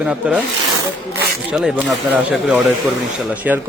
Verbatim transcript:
আপনারা ইনশাআল্লাহ এবং আপনারা আশা করি অর্ডার করবেন ইনশাআল্লাহ শেয়ার